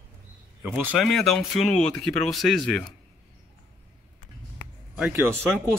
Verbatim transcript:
Eu vou só emendar um fio no outro aqui pra vocês verem. Aqui, ó, só encostar